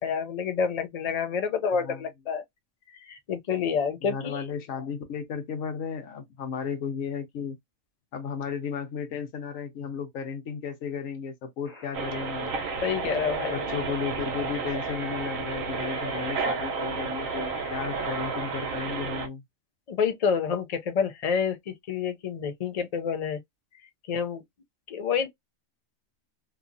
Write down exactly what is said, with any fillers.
यार, बोले कि डर लगने लगा, मेरे को तो बहुत डर हाँ, लगता है लिटरली यार, घर क्योंकि वाले शादी को लेकर के बढ़ रहे हैं, अब हमारे को ये है कि अब हमारे दिमाग में टेंशन आ रहा है कि हम लोग पेरेंटिंग कैसे करेंगे, सपोर्ट क्या करेंगे। सही कह रहे हो भाई। बच्चों को लेकर के भी टेंशन होने लग रहा है कि भाई घर वाले शादी तय कर लिए तो क्या पेरेंटिंग कर पाएंगे हम लोग। वही तो, हम कैपेबल हैं इस चीज के लिए कि नहीं कैपेबल है, कि हम कि वही